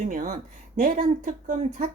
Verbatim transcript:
주면 내란 특검 자체